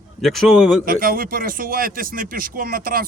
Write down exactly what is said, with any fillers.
Якщо ви... Так, а ви пересуваєтесь не пішком на транспорті?